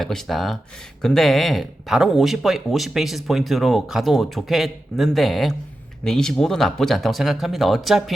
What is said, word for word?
것이다. 근데 바로 오십, 오십 베이시스 포인트로 가도 좋겠는데 네, 이십오도 나쁘지 않다고 생각합니다. 어차피